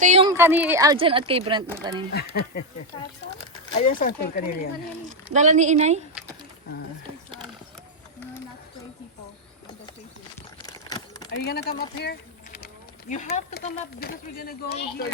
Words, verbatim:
Ito yung kani Aljan at kay Brent mo kanina. Ayun saan ito kanina yan? Dala ni inay? Ah. Are you gonna come up here? You have to come up because we're gonna go here.